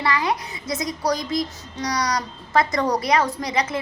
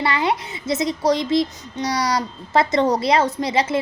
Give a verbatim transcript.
लेना है, जैसे कि कोई भी पत्र हो गया उसमें रख लेना